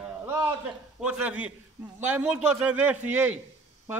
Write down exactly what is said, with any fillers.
La altă o să fie, mai mult o să vezi ei.